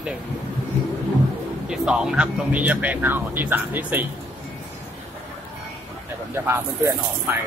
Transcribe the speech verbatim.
หนึ่งที่สองนะครับตรงนี้จะเป็นทางออกที่สามที่สี่แต่ผมจะพาเพื่อนๆออกไป